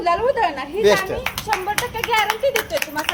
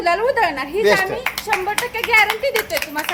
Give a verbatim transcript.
लाल उधळणार ही आम्ही शंभर टक्के गॅरंटी देतोय तुम्हाला.